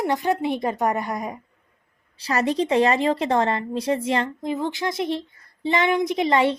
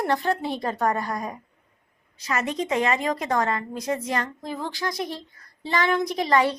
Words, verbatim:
नफरत नहीं कर पा रहा है। शादी की तैयारियों के दौरान मिसेस जियांग हुईवुक्शा से ही लानवांग जी के लाई